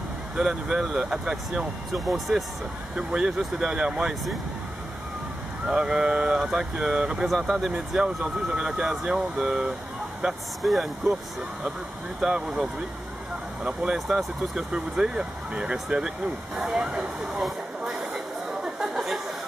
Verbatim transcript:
de la nouvelle attraction Turbo six que vous voyez juste derrière moi ici. Alors, euh, en tant que représentant des médias aujourd'hui, j'aurai l'occasion de participer à une course un peu plus tard aujourd'hui. Alors pour l'instant, c'est tout ce que je peux vous dire, mais restez avec nous.